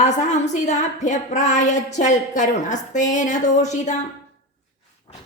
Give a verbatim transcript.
അസാംസിതാഭ്യപ്രായച്ഛൽ കരുണസ്തേന ദോഷിത.